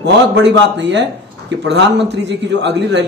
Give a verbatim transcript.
बहुत बड़ी बात नहीं है कि प्रधानमंत्री जी की जो अगली रैली